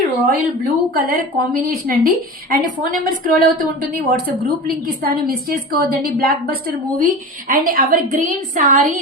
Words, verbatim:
Royal blue colour combination అండి. And phone number scroll అవుతూ ఉంటుంది, వాట్సాప్ గ్రూప్ లింక్ ఇస్తాను, మిస్ చేసుకోవద్దండి. Block buster movie and hour green sorry